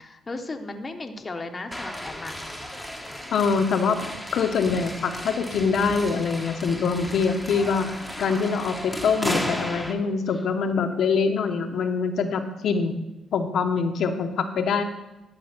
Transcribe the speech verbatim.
รู้สึกมันไม่เหม็นเขียวเลยนะสำหรับแอมอะเออแต่ว่าคือส่วนใหญ่ผักถ้าจะกินได้หรืออะไรเงี้ยส่วนตัวของพี่อะพี่ว่าการที่เราเอาไปต้มหรือไปอะไรให้มันสุกแล้วมันแบบเละๆหน่อยอะมันมันจะดับกลิ่นของความเหม็นเขียวของผักไปได้